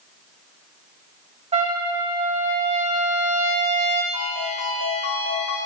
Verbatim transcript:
(no speech)